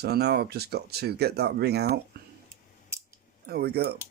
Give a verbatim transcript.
So now I've just got to get that ring out. There we go.